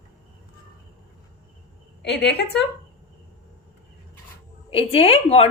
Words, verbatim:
এই দেখেছো, এই যে